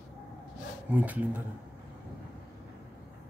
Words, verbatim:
Muito linda, né?